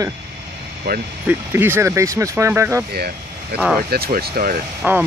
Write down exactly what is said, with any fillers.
Pardon? Did he say the basement's flaring back up? Yeah, that's, oh. where, that's where it started. Oh.